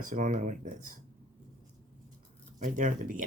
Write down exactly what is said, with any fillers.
Pass it on there like this. Right there at the beginning.